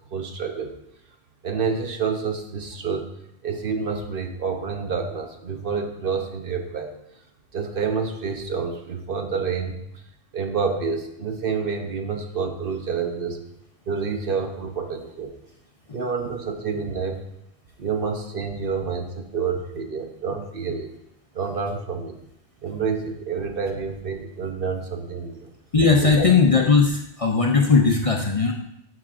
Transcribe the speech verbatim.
who struggle. When nature shows us this truth, a seed must break open in darkness before it grows into a plant. The sky must face storms before the rain, rainbow appears. In the same way, we must go through challenges to reach our full potential. If you want to succeed in life, you must change your mindset toward failure. Don't fear it. Don't run from it. Embrace it. Every time you fail, you'll learn something new. Yes, I think that was a wonderful discussion. You know,